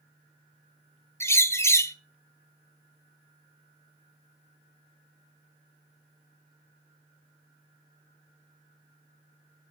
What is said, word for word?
(no speech)